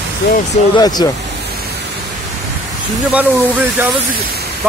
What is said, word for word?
Все, все, удачи. Shunga mana ulug'bek akamiz